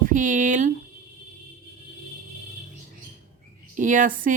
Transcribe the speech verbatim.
feel Yasin